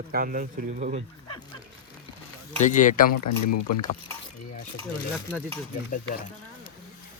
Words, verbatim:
कांदा सुरू बघून त्याचे टमाटर आणि लिंबू पण काप. लसणाची जरा